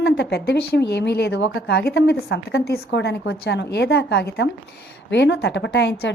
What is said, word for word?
అంత పెద్ద విషయం ఏమీ లేదు, ఒక కాగితం మీద సంతకం తీసుకోవడానికి వచ్చాను. ఏదా కాగితం? వేణు తటపటాయించాడు.